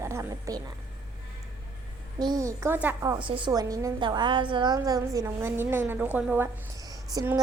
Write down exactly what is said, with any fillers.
แต่ทำไม่เป็นอ่ะนี่ก็จะออกสวยๆนิดนึงแต่ว่าจะต้องเติมสีน้ำเงินนิดนึงนะทุกคนเพราะว่าสีน้ำเงิน